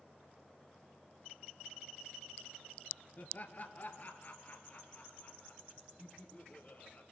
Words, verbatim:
(no speech)